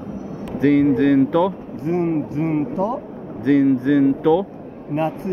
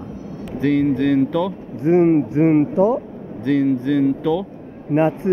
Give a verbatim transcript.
ずんずんとずんずんとずんずんと夏